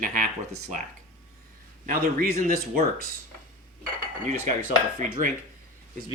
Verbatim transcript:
and a half worth of slack. Now the reason this works, and you just got yourself a free drink,